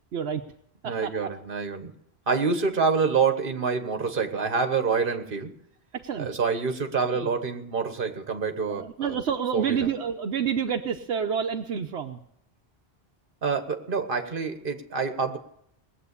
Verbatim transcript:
You're right. I got it. I got it. I used to travel a lot in my motorcycle. I have a Royal Enfield, uh, Excellent. so I used to travel a lot in motorcycle compared to a, No, no, so a uh, four where did wheeler. you uh, where did you get this uh, Royal Enfield from? Uh, but no, actually, it I up.